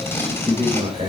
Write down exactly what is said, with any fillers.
Hindi mo